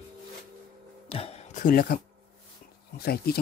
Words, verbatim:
ขึ้นแล้วครับสงสัยที่จะ